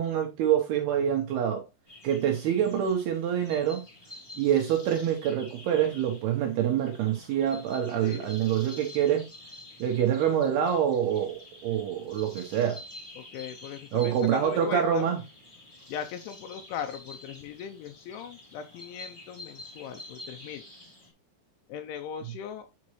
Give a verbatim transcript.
un activo fijo ahí anclado que te sigue produciendo dinero, y esos tres mil que recuperes lo puedes meter en mercancía al, al, al negocio que quieres, que quieres remodelar o, o, o lo que sea. Okay, o compras otro carro más. Ya que son por dos carros, por tres mil de inversión, da quinientos mensual, por tres mil. El negocio